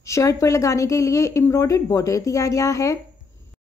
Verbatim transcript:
Shirt पर लगाने के लिए एम्ब्रॉयडर्ड बॉर्डर दिया गया है।